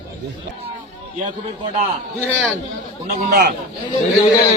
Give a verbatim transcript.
ইয়াকুবের কটা?